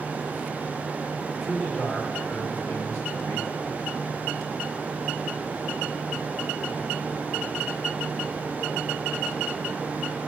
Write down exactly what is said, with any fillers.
to the dark where things can be.